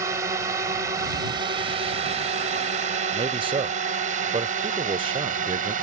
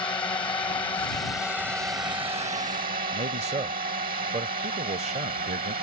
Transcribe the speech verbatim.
Maybe so. But if people will shout, they're going